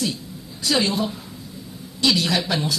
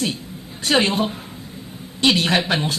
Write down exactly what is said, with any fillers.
自己是要有人说，一离开办公室。